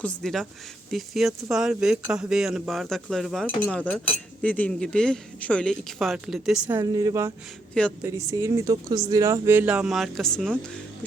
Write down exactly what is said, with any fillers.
dokuz lira bir fiyatı var ve kahve yanı bardakları var. Bunlar da dediğim gibi şöyle iki farklı desenleri var. Fiyatları ise yirmi dokuz lira ve La markasının bu